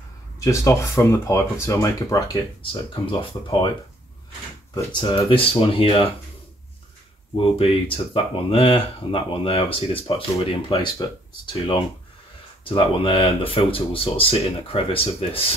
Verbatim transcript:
just off from the pipe. Obviously I'll make a bracket so it comes off the pipe, but uh, this one here will be to that one there, and that one there. Obviously this pipe's already in place, but it's too long, to that one there, and the filter will sort of sit in the crevice of this